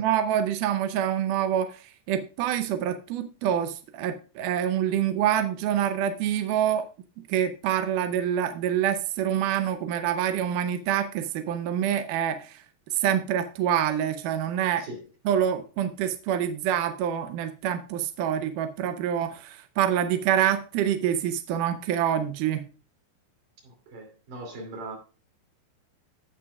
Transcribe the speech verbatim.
nuovo, diciamo, c'è un nuovo e poi soprattutto s- è, è un linguaggio narrativo che parla del- dell'essere umano come la varia umanità che secondo me è sempre attuale, cioè non è Sì, solo contestualizzato nel tempo storico, è proprio parla di caratteri che esistono anche oggi. ok. No, sembra,